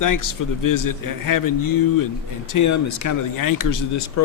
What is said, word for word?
thanks for the visit. Having you and, and Tim as kind of the anchors of this program.